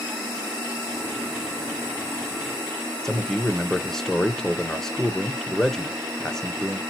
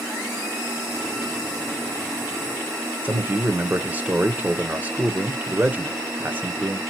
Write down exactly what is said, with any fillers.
Some of you remember his story told in our schoolroom to the regiment, passing through